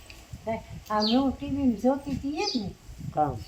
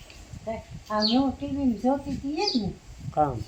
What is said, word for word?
આ હું ટીવી જોતી હતી એ જ ને કામ